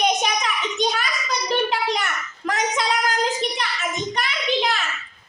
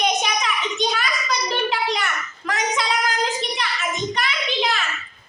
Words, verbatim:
देशाचा इतिहास बदलून टाकला, माणसाला माणुसकीचा अधिकार दिला.